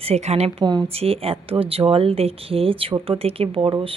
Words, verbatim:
সেখানে পৌঁছে এত জল দেখে ছোট থেকে বড়